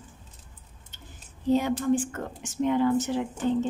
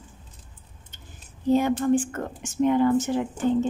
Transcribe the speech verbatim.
ये अब हम इसको इसमें आराम से रख देंगे।